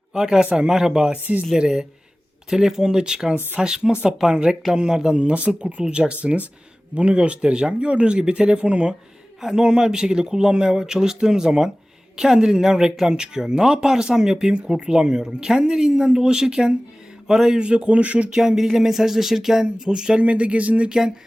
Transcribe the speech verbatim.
Arkadaşlar merhaba, sizlere telefonda çıkan saçma sapan reklamlardan nasıl kurtulacaksınız bunu göstereceğim. Gördüğünüz gibi telefonumu normal bir şekilde kullanmaya çalıştığım zaman kendiliğinden reklam çıkıyor. Ne yaparsam yapayım kurtulamıyorum. Kendiliğinden dolaşırken, arayüzde konuşurken, biriyle mesajlaşırken, sosyal medyada gezinirken